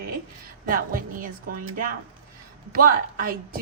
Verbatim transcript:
that Whitney is going down. But I do